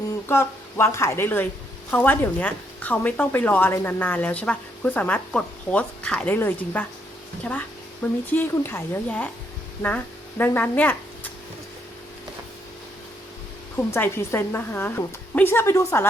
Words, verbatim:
ก็วางขายได้เลยเพราะว่าเดี๋ยวนี้เขาไม่ต้องไปรออะไรนานๆแล้วใช่ป่ะคุณสามารถกดโพสต์ขายได้เลยจริงป่ะใช่ป่ะมันมีที่ให้คุณขายเยอะแยะนะดังนั้นเนี่ยภูมิใจพรีเซนต์นะคะไม่เชื่อไปดูสาร